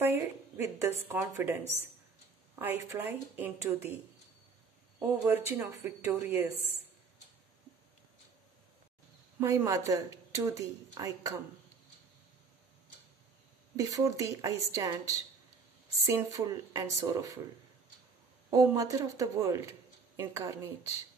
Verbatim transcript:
Fired with this confidence, I fly into thee, O Virgin of victorious. My mother, to thee I come. Before thee I stand, sinful and sorrowful. O Mother of the world incarnate,